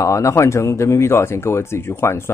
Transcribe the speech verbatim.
好，那换成人民币多少钱？各位自己去换算。